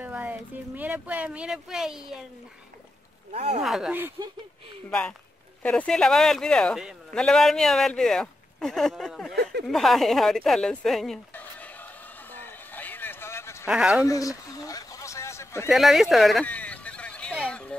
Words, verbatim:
Va a decir, mire pues, mire pues, y él... Nada. Nada. Va. Pero sí, ¿la va a ver el video? Sí, me ¿No le va a dar miedo ver el video? No, no, no, vaya, ahorita le enseño. Ahí le está dando. Ajá, ¿dónde? Usted la ha visto, ¿verdad? Sí.